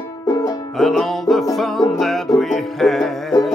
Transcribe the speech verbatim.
and all the fun that we had.